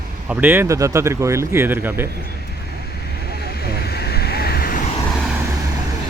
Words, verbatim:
அப்படியே இந்த தத்தாத்திரி கோயிலுக்கு எதிர்க்கு அப்படியே